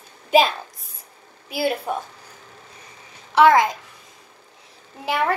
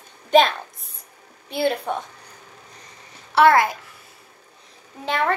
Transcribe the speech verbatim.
bounce. Beautiful. All right. Now we're